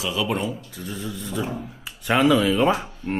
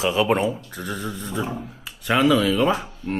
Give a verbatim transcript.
喝喝不中，这这这这这想弄一个吧，嗯。